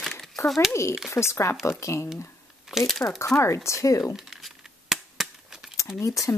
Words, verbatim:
Great for scrapbooking. Great for a card, too. I need to